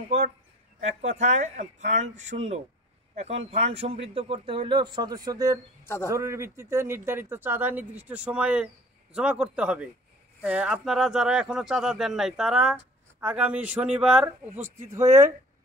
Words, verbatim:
সংকট, এক কথায় ফান্ড শূন্য। এখন ফান্ড সমৃদ্ধ করতে হলে সদস্যদের জরুরি ভিত্তিতে নির্ধারিত চাঁদা নির্দিষ্ট সময়ে জমা করতে হবে। আপনারা যারা এখনো চাঁদা দেন নাই তারা আগামী শনিবার উপস্থিত হয়ে